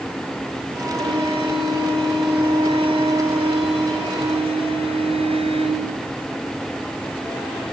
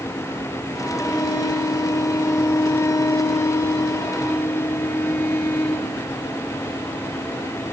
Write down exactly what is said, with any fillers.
(no speech)